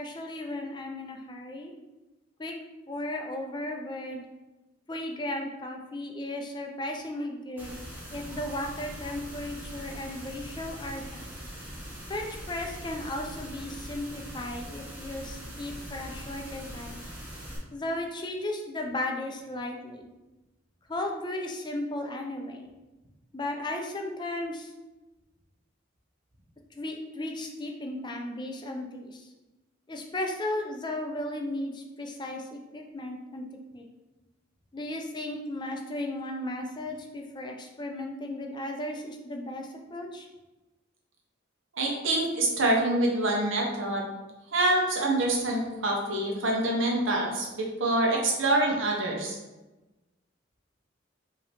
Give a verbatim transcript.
especially when I'm in a hurry. Quick pour over with fully ground coffee is surprisingly good if the water temperature and ratio are. French press can also be simplified if you steep for a shorter time, though it changes the body slightly. Cold brew is simple anyway, but I sometimes tweak, tweak steeping time based on taste. Espresso, though, really needs precise equipment and technique. Do you think mastering one method before experimenting with others is the best approach? I think starting with one method helps understand coffee fundamentals before exploring others.